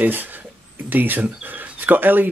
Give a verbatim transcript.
is decent. It's got L E